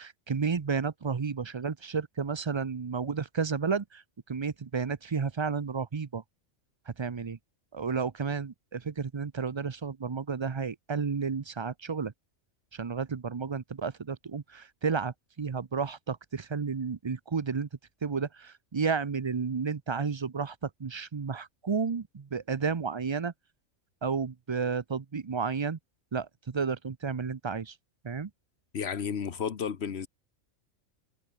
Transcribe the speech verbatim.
كمية بيانات رهيبة، شغال في شركة مثلا موجودة في كذا بلد، وكمية البيانات فيها فعلا رهيبة. هتعمل ايه؟ ولو كمان فكرة ان انت لو دارس لغة برمجة ده هيقلل ساعات شغلك، عشان لغات البرمجة انت بقى تقدر تقوم تلعب فيها براحتك، تخلي ال- الكود اللي انت تكتبه ده يعمل اللي انت عايزه براحتك، مش محكوم بأداة معينة او بتطبيق معين. لا، انت تقدر تقوم تعمل اللي انت عايزه. فاهم؟ يعني المفضل بالنسبة